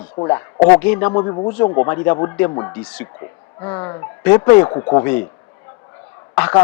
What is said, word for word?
kula ogenda mu bibuuzo ng'omalira budde mu disiko pepa ekukube aka